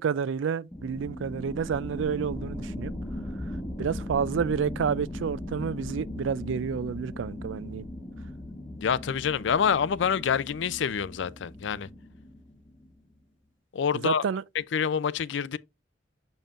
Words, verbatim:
kadarıyla, bildiğim kadarıyla sende de öyle olduğunu düşünüyorum. Biraz fazla bir rekabetçi ortamı bizi biraz geriyor olabilir kanka, ben diyeyim. Ya tabii canım. Ya ama ama ben o gerginliği seviyorum zaten. Yani orada Zaten örnek veriyorum, o maça girdi.